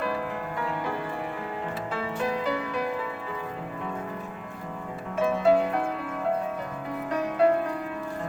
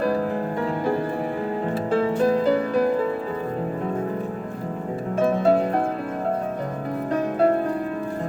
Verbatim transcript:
(no speech)